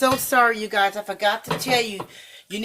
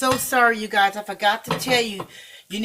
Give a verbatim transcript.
So sorry, you guys. I forgot to tell you.